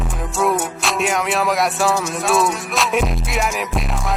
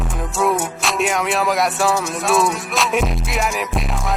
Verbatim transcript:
to prove. Yeah, I'm young, but got something to lose. In the street, I didn't pick out my